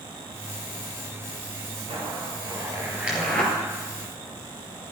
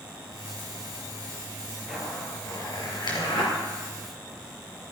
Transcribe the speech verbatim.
(no speech)